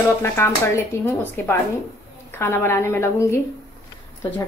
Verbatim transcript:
चलो अपना काम कर लेती हूँ, उसके बाद ही खाना बनाने में लगूंगी। तो झट